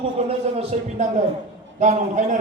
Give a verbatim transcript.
Bukan saja saya pinang guys, dan orang